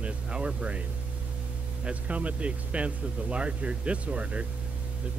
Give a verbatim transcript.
our brain has come at the expense of the larger disorder